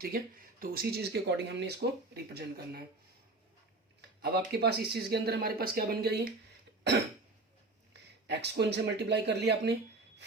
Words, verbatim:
ठीक है। तो उसी चीज़ के अकॉर्डिंग हमने इसको रिप्रेजेंट करना है। अब आपके पास इस चीज़ के अंदर हमारे पास क्या बन गया, ये एक्स को इनसे मल्टीप्लाई कर लिया आपने,